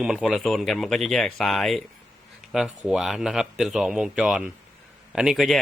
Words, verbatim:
มันคนละโซนกันมันก็จะแยกซ้ายและขวานะครับเป็นสองวงจรอันนี้ก็แยก